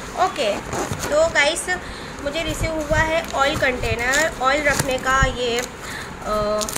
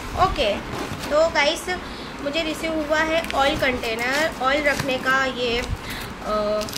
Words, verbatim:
okay, तो guys मुझे receive हुआ है ऑयल कंटेनर, ऑयल रखने का ये